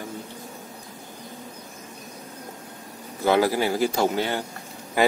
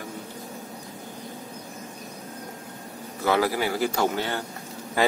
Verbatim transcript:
gọi là cái này là cái thùng đây ha. Hai